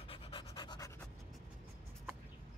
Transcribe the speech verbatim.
(no speech)